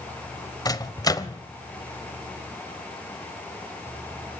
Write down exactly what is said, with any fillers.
(no speech)